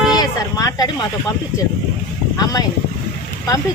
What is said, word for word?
CA sir మాట్లాడి మాతో పంపించాడు అమ్మాయిని పంపి